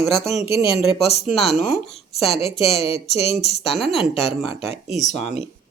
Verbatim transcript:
వ్రతంకి నేను రేపు వస్తున్నాను, సరే చే చేయించుస్తానని అంటారన్నమాట ఈ స్వామి.